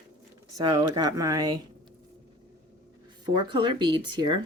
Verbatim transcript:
So I got my four color beads here.